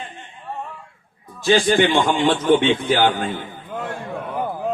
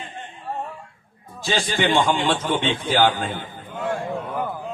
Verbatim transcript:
जिस पे मोहम्मद को भी इख्तियार नहीं।